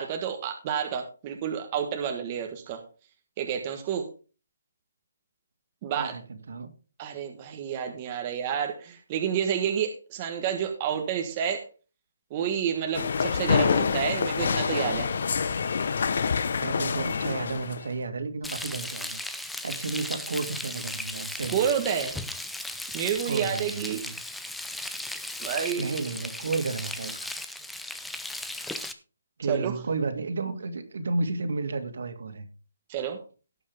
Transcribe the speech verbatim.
का तो बाहर का बिल्कुल आउटर वाला लेयर, उसका क्या कहते हैं उसको, बाहर। अरे भाई याद नहीं आ रहा यार, लेकिन ये सही है कि सन का जो आउटर हिस्सा है वही मतलब सबसे गर्म होता है, मेरे को इतना तो याद है। सही याद है, लेकिन काफी गलत है एक्चुअली, इसका कोर किसने कोर होता है, मेरे को याद है कि भाई कोर गर्म होता है। चलो कोई बात नहीं, एकदम एकदम उसी से मिलता जुलता एक और है। चलो